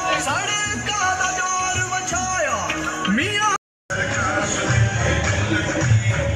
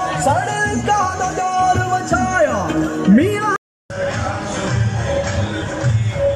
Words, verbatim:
सड़का तो जोर मचाया मियां